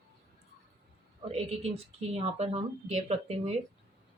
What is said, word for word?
और एक एक इंच की यहाँ पर हम गैप रखते हुए